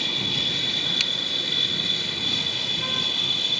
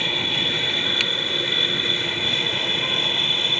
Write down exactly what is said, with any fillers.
(no speech)